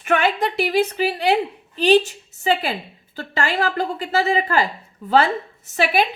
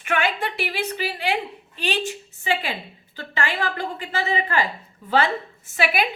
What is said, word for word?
strike the TV screen in each second, तो time आप लोग को कितना दे रखा है, वन सेकेंड